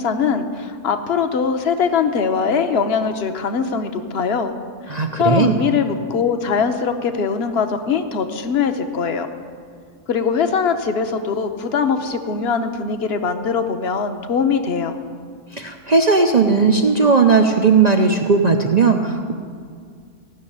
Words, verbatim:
사는 앞으로도 세대 간 대화에 영향을 줄 가능성이 높아요. 아, 서로 그래? 의미를 묻고 자연스럽게 배우는 과정이 더 중요해질 거예요. 그리고 회사나 집에서도 부담 없이 공유하는 분위기를 만들어 보면 도움이 돼요. 회사에서는 신조어나 줄임말을 주고받으며